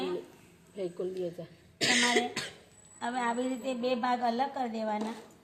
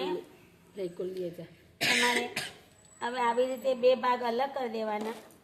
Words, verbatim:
તમારે હવે આવી રીતે બે ભાગ અલગ કરી દેવાના.